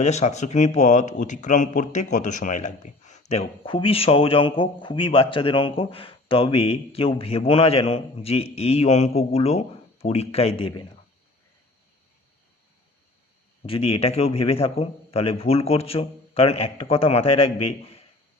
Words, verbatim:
হাজার সাতশো কিমি পথ অতিক্রম করতে কত সময় লাগবে। দেখো খুবই সহজ অঙ্ক, খুবই বাচ্চাদের অঙ্ক, তবে কেউ ভেবো না যেন যে এই অঙ্কগুলো পরীক্ষায় দেবে না। যদি এটা কেউ ভেবে থাকো তাহলে ভুল করছো, কারণ একটা কথা মাথায় রাখবে,